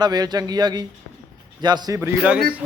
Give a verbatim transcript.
ਵੇਲ ਚੰਗੀ ਆ ਗਈ, ਜਰਸੀ ਬਰੀਡ ਆ ਗਈ।